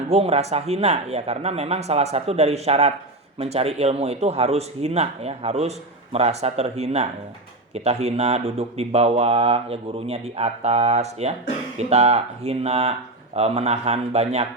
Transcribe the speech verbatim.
Tanggung rasa hina ya, karena memang salah satu dari syarat mencari ilmu itu harus hina ya, harus merasa terhina ya. Kita hina duduk di bawah ya, gurunya di atas ya. Kita hina e, menahan banyak